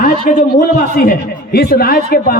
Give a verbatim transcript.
राज्य के जो मूलवासी है, इस राज्य के